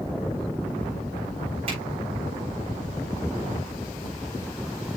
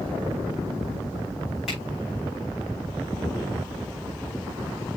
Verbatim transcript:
(no speech)